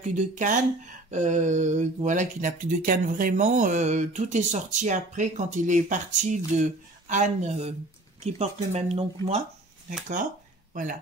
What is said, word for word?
plus de canne, euh, voilà, qui n'a plus de canne vraiment. Euh, tout est sorti après quand il est parti de Anne, euh, qui porte le même nom que moi, d'accord, voilà.